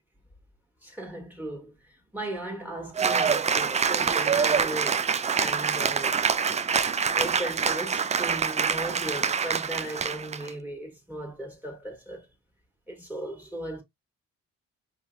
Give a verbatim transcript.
True. My aunt asked me last week, should we go and uh, open tourist thing? Not yet, but then I think maybe it's not just a pressure. It's also a